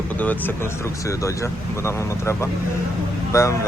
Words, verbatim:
Подивитися конструкцію Dodge, бо нам воно треба. бе ем ве